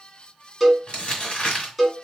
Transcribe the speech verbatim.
(no speech)